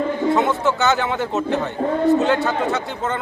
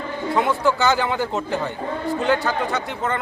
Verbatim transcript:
সমস্ত কাজ আমাদের করতে হয়। স্কুলের ছাত্রছাত্রী পড়ানো